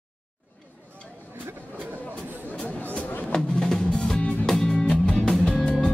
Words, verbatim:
(no speech)